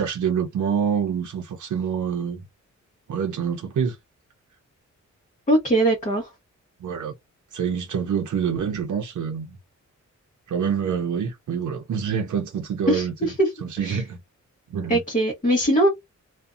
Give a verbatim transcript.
recherche et développement ou sans forcément euh, voilà, être dans une entreprise. Ok, d'accord. Voilà. Ça existe un peu dans tous les domaines, je pense. euh. Genre même, euh, oui, oui, voilà. J'ai pas trop de trucs à rajouter sur le sujet. Ok. Mais sinon,